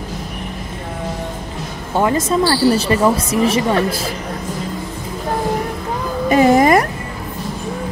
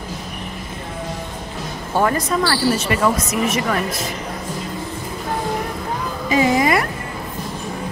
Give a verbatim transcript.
Olha essa máquina de pegar ursinho gigante. É...